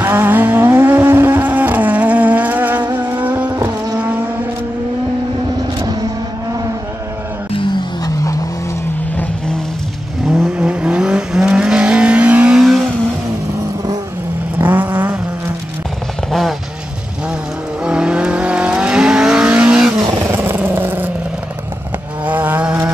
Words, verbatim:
(no speech)